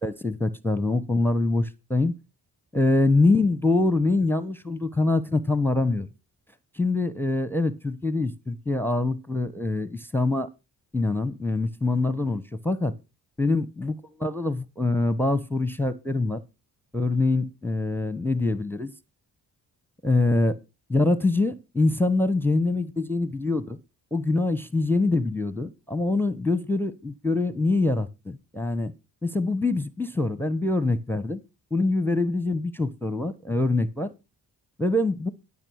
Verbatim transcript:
felsefi açılardan o konularda bir boşluktayım. E, neyin doğru, neyin yanlış olduğu kanaatine tam varamıyorum. Şimdi e, evet Türkiye'deyiz. Türkiye ağırlıklı e, İslam'a inanan e, Müslümanlardan oluşuyor. Fakat benim bu konularda da e, bazı soru işaretlerim var. Örneğin e, ne diyebiliriz? E, Yaratıcı insanların cehenneme gideceğini biliyordu. O günah işleyeceğini de biliyordu. Ama onu göz göre, göre niye yarattı? Yani mesela bu bir, bir soru. Ben bir örnek verdim. Bunun gibi verebileceğim birçok soru var, e, örnek var. Ve ben bu